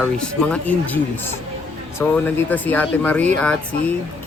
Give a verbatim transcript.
mga engines. So, nandito si Ate Marie at si